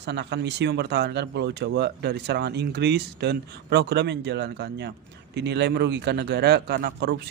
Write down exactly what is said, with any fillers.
melaksanakan misi mempertahankan Pulau Jawa dari serangan Inggris dan program yang dijalankannya dinilai merugikan negara karena korupsi